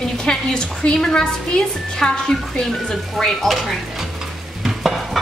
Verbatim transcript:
and you can't use cream in recipes, cashew cream is a great alternative.